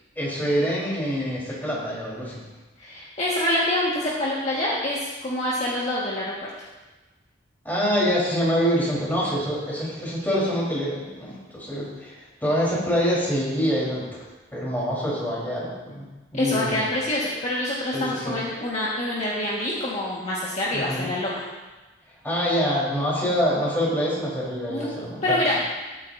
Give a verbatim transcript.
Eso era en, eh, cerca de la playa o algo así. Es relativamente cerca de la playa, es como hacia los lados del aeropuerto. Ah, ya se llama Belo Horizonte. No, sí, eso, eso, eso todas son hoteleras, ¿no? Entonces, todas esas playas sí, es hermoso, eso va a quedar Eso va a quedar divino. precioso, pero nosotros Sí, estamos como sí. en una, en un Airbnb, como más hacia arriba, hacia la Ujú. loma. Ah, ya, no hacia la, no hacia la playa, sino hacia arriba, ya, hacia Ujú. la Pero mira, montaña.